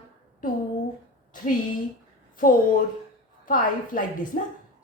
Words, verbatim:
two, three, four, five, like this, na?